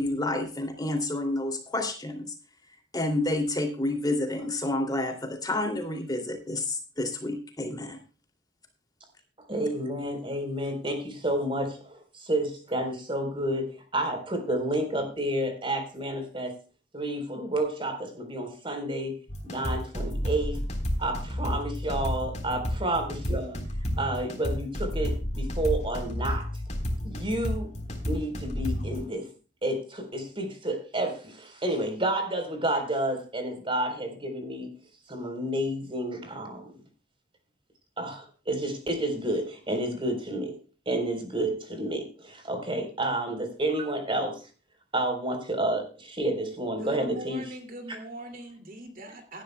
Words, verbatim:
life and answering those questions, and they take revisiting. So I'm glad for the time to revisit this this week. Amen. Amen. Amen. Thank you so much, sis. That is so good. I have put the link up there, Acts Manifest three, for the workshop that's going to be on Sunday, nine twenty-eight. I promise y'all, I promise y'all, uh, whether you took it before or not, you need to be in this. It, it speaks to every, anyway, God does what God does, and as God has given me some amazing, um, uh, it's just, it's just good, and it's good to me, and it's good to me. Okay, um, does anyone else uh, want to uh, share this morning? Go ahead, Latish. Good morning, good morning, D. Dot.